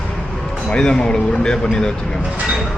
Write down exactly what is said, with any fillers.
மைதா மாவில் உருண்டையாக பண்ணி தான் வச்சுருக்காங்க.